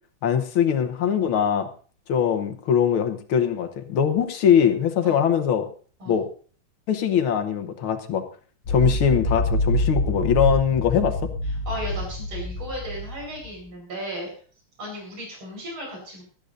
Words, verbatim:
안 쓰기는 하는구나. 좀 그런 거 느껴지는 것 같아. 너 혹시 회사 어, 생활하면서 어. 뭐 회식이나 아니면 뭐 다 같이 막 점심 다 같이 막 점심 먹고 막 이런 거 해봤어? 아, 야, 나 진짜 이거에 대해서 할 얘기 있는데, 아니, 우리 점심을 같이